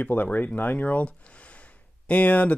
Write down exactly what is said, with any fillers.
people that were eight and nine year old. And